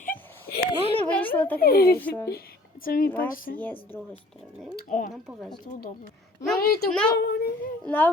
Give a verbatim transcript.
Ну, не вийшло, так не вийшло. Це мій перший. У нас є з другої сторони. О, нам повезло. Це удобно. Нам, нам, нам